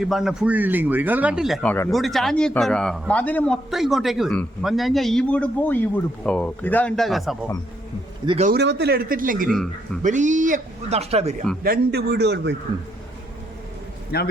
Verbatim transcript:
ഈ മണ്ണ് ഫുള്ളിങ് വരും. നിങ്ങൾ കണ്ടില്ലേ, ഇങ്ങോട്ട് ചാഞ്ഞ് മതില് മൊത്തം ഇങ്ങോട്ടേക്ക് വരും. വന്നു കഴിഞ്ഞാൽ ഈ വീട് പോവും, ഈ വീട് പോവും. ഇതാ ഉണ്ടാകുക സംഭവം. ഇത് ഗൗരവത്തിൽ എടുത്തിട്ടില്ലെങ്കിൽ വലിയ നഷ്ടം വരിക. രണ്ട് വീടുകൾ പോയി.